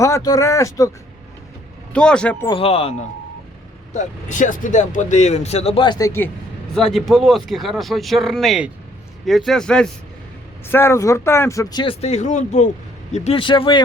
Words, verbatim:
Багато решток теж погано. Так, зараз підемо подивимося. Ну, бачите, які ззаді полоски хорошо чорнить. І оце все, все розгортаємо, щоб чистий ґрунт був і більше вим.